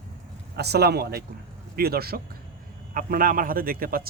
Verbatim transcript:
আসসালামু আলাইকুম প্রিয় দর্শক, আপনারা আমার হাতে দেখতে পাচ্ছেন